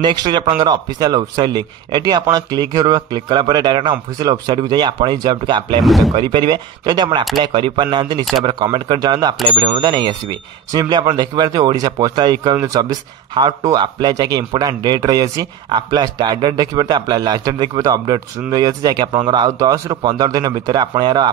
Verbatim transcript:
next है आपंकर official website link eighty आप क्लिक करेंगे क्लिक कलापर डायरेक्ट ऑफिशियल वेबसाइट को जाए आप जॉब टी अप्लाई करेंगे जब आप अप्लाई करना निश्चय भाव कमेंट कर जानते अप्लाई वीडियो नहीं आसबे सिंपली आप देखिए Odisha postal requirement service how to apply जैसे इंपोर्टेंट डेट रही है अप्लाई स्टार्ट डेट देखिए अप्लाई लास्ट डेट देखिए अपडेट रही है जैसे आप दस रु पंद्रह दिन भितर आप